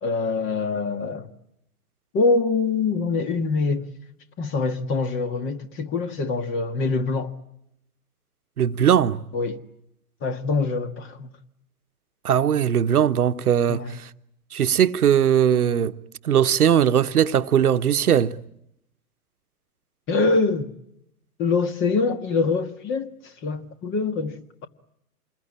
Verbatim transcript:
Euh... Oh, j'en ai une, mais je pense que ça va être dangereux. Mais toutes les couleurs, c'est dangereux. Mais le blanc, Le blanc. oui, ça va être dangereux par contre. Ah ouais, le blanc. Donc, euh, Ouais. tu sais que l'océan, il reflète la couleur du ciel. Euh, L'océan, il reflète la couleur du...